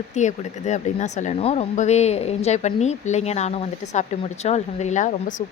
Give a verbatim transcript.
திருப்தியை கொடுக்குது அப்படின்னு தான் சொல்லணும். ரொம்பவே என்ஜாய் பண்ணி பிள்ளைங்க நானும் வந்துட்டு சாப்பிட்டு முடித்தோம். அல்ஹம்துலில்லாஹ் ரொம்ப சூப்பர்